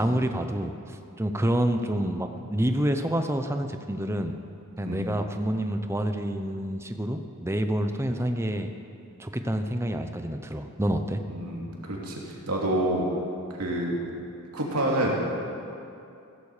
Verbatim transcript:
아무리 봐도 좀 그런 좀 막 리뷰에 속아서 사는 제품들은 그냥 내가 부모님을 도와드리는 식으로 네이버를 통해서 사는 게 좋겠다는 생각이 아직까지는 들어. 넌 어때? 음, 그렇지. 나도 그 쿠팡은